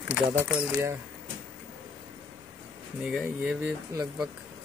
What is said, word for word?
ज़्यादा कॉइल दिया नहीं गया। ये भी लगभग